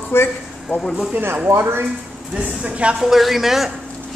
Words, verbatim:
Quick, while we're looking at watering, this is a capillary mat.